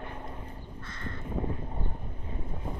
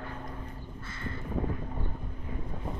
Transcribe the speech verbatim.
(no speech)